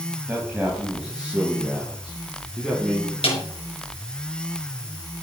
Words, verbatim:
That captain was silly ass. You got me.